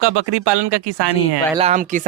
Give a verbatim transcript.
आपका बकरी पालन का किसान ही है? पहला हम किसान